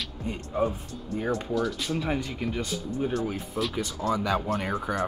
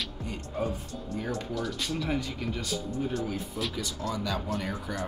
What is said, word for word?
of the airport. Sometimes you can just literally focus on that one aircraft